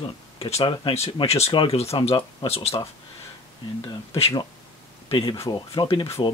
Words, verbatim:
Catch you later. Thanks. Make sure Sky gives a thumbs up, that sort of stuff. And uh, especially not been here before. If you've not been here before,